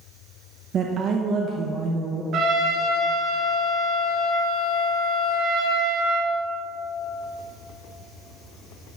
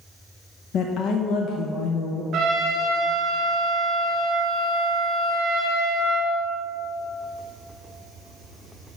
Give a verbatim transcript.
that I love you, I know.